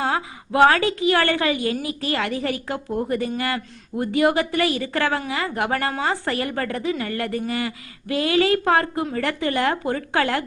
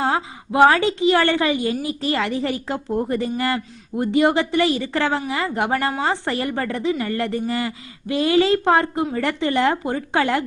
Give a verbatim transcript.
வாடிக்கையாளர்கள் எண்ணிக்கை அதிகரிக்க போகுதுங்க. உத்தியோகத்துல இருக்கிறவங்க கவனமா செயல்படுறது நல்லதுங்க. வேலை பார்க்கும் இடத்துல பொருட்களை